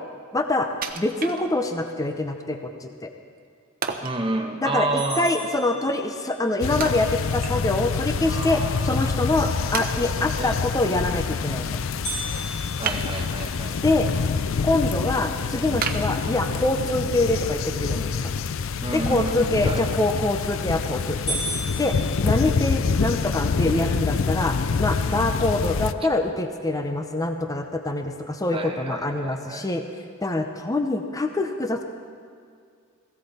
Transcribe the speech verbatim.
また別のことをしなくてはいけなくて、こっちって。うん、だから一回その取りあの今までやってきた作業を取り消して、その人のあに合ったことをやらなきゃいけないと。で今度は次の人は、いや交通系でとか言ってくるんですか。で交通系、じゃあこう交通系は交通系で、何系なんとかっていうやつだったら、まあバーコードだったら受け付けられます、なんとかだったらダメですとか、そういうこともありますし、だからとにかく複雑。